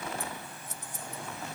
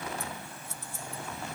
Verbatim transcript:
(no speech)